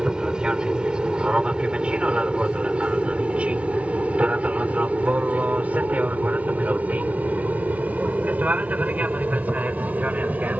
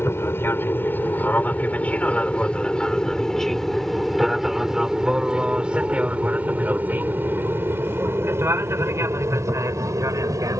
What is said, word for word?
la roba Fiumicino all'aeroporto Leonardo da Vinci, durata il nostro volo sette ore e quaranta minuti. Effettivamente quelli che hanno di pensare attenzione a schermo.